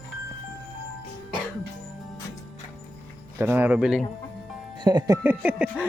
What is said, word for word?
Tara na, Robeling.